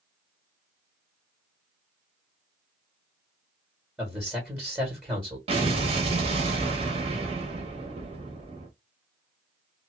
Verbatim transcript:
Of the second set of counsel.